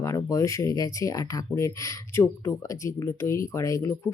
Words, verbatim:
আমারও বয়স হয়ে গেছে আর ঠাকুরের চোখ টোক যেগুলো তৈরি করা এগুলো খুব